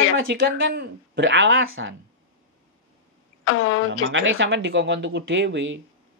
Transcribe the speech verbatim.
Ya. Majikan kan beralasan. Oh, nah, gitu. Makanya sampean dikongkon tuku dhewe.